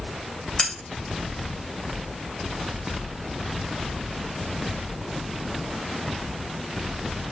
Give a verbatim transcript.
(no speech)